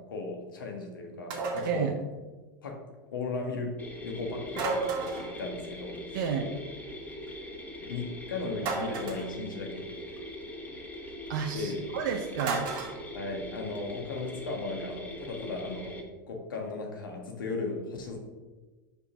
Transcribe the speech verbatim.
こうチャレンジというか、でパッオーロラ見る旅行パックが行ったんですけど、でみっかのように見るのがいちにちだけ。あ、そうですか。はい、あの他のふつかはもうなんかただただあの極寒の中ずっと夜星